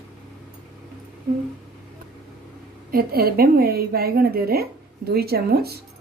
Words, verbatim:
ଏବେ ମୁଁ ଏଇ ବାଇଗଣ ଦେହରେ ଦୁଇ ଚାମଚ